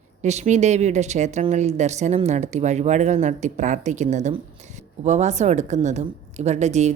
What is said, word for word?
ലക്ഷ്മീദേവിയുടെ ക്ഷേത്രങ്ങളിൽ ദർശനം നടത്തി വഴിപാടുകൾ നടത്തി പ്രാർത്ഥിക്കുന്നതും ഉപവാസം എടുക്കുന്നതും ഇവരുടെ ജീവിതം